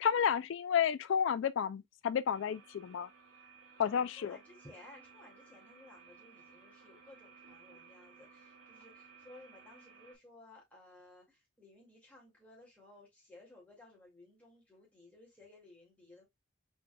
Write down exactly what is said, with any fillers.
他们俩是因为春晚被绑才被绑在一起的吗？好像是。之前春晚之前，他们两个就已经是有各种传闻这样子，就是说什么当时不是说呃李云迪唱歌的时候写了首歌叫什么《云中竹笛》，就是写给李云迪的。